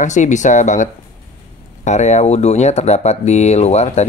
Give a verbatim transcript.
Masih bisa banget. Area wudhunya terdapat di luar tadi.